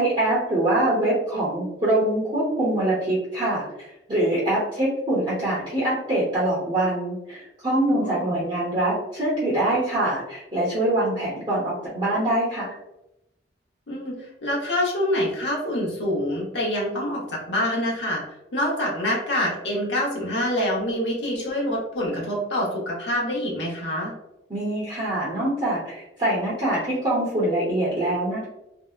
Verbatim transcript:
ใช้แอปหรือว่าเว็บของกรมควบคุมมลพิษค่ะหรือแอปเช็คฝุ่นอากาศที่อัปเดตตลอดวันข้อมูลจากหน่วยงานรัฐเชื่อถือได้ค่ะและช่วยวางแผนก่อนออกจากบ้านได้ค่ะ อืมแล้วถ้าช่วงไหนค่าฝุ่นสูงแต่ยังต้องออกจากบ้านนะคะนอกจากหน้ากาก เอ็น เก้าสิบห้า แล้วมีวิธีช่วยลดผลกระทบต่อสุขภาพได้อีกไหมคะมีค่ะนอกจากใส่หน้ากากที่กรองฝุ่นละเอียดแล้วนะ